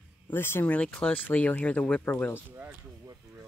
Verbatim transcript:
Listen really closely, you'll hear the whippoorwills.